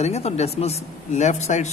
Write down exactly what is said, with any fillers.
करेंगे तो decimal left side